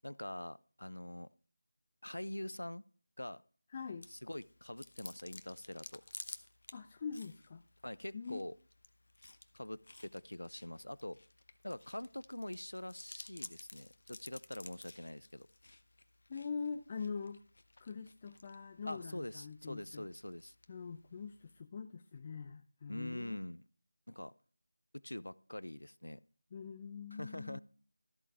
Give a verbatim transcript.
なんか、あの、俳優さんがはい。すごい被ってました、インターステラーと。あ、そうなんですか。はい、結ね。構被ってた気がします。あと、なんか監督も一緒らしいですね。ちょっと違ったら申し訳ないですけど。えー、あの、クリストファー・ノあ、ーランさんそうです。っていう人。そうです、そうです、そうです。うん、この人すごいですね。ううーん。ん。なんか、宇宙ばっかりですね。うーん。